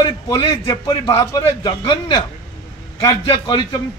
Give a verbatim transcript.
police जेपरी भाव में जघन्य कार्य कर